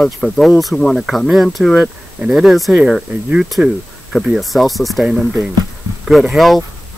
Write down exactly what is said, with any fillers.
for those who want to come into it, and it is here, and you too could be a self-sustaining being. Good health,